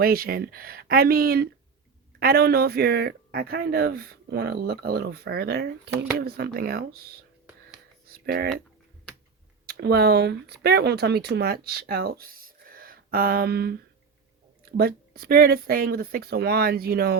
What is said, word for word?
situation. I mean, I don't know if you're, I kind of want to look a little further. Can you give us something else, Spirit? Well, Spirit won't tell me too much else. Um, but Spirit is saying with the Six of Wands, you know,